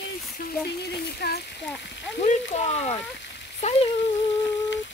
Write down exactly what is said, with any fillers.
Tingin ni Nika. Oh my God. Salut.